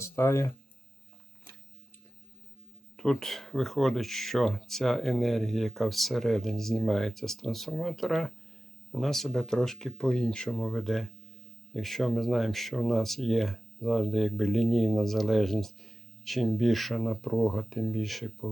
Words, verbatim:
Стає. Тут виходить, що ця енергія, яка всередині знімається з трансформатора, вона себе трошки по-іншому веде. Якщо ми знаємо, що у нас є завжди якби лінійна залежність, чим більша напруга, тим більше